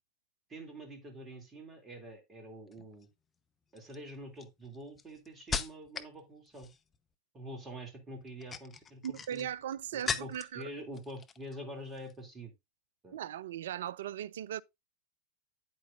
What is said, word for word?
tendo uma ditadura em cima, era, era o, o, a cereja no topo do bolo para existir uma, uma nova revolução. Revolução esta que nunca iria acontecer. Nunca iria acontecer. O povo, português, o povo português agora já é passivo. Não, e já na altura do vinte e cinco de